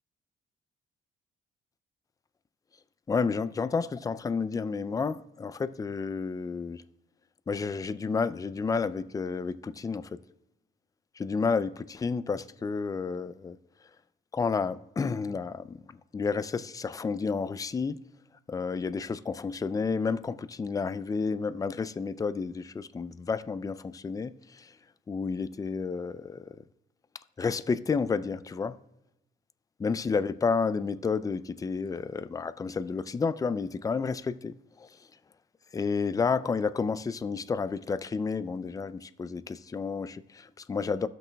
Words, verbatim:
Ouais, mais j'en- j'entends ce que tu es en train de me dire, mais moi, en fait, euh, moi j'ai j'ai du mal, j'ai du mal avec, euh, avec Poutine, en fait. J'ai du mal avec Poutine parce que euh, quand la, la- l'U R S S s'est refondue en Russie, euh, il y a des choses qui ont fonctionné, même quand Poutine est arrivé, même malgré ses méthodes, il y a des choses qui ont vachement bien fonctionné, où il était euh, respecté, on va dire, tu vois. Même s'il n'avait pas des méthodes qui étaient euh, bah, comme celles de l'Occident, tu vois, mais il était quand même respecté. Et là, quand il a commencé son histoire avec la Crimée, bon, déjà, je me suis posé des questions, je- parce que moi, j'adore